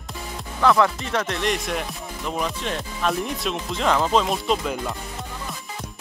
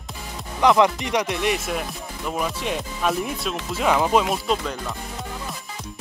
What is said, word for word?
la partita telese dopo un'azione all'inizio confusionale ma poi molto bella.